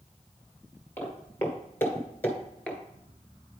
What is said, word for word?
(no speech)